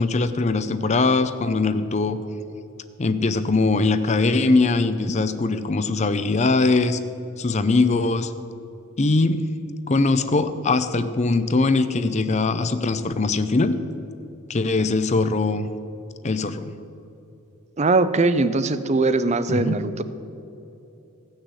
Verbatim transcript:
mucho las primeras temporadas, cuando Naruto empieza como en la academia y empieza a descubrir como sus habilidades, sus amigos, y conozco hasta el punto en el que llega a su transformación final, que es el zorro, el zorro. Ah, ok, entonces tú eres más de Ujú. Naruto.